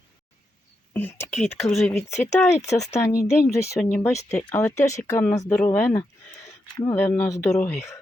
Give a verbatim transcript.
Квітка вже відцвітається, останній день вже сьогодні, бачите, але теж яка вона здоровена, ну, але вона з дорогих.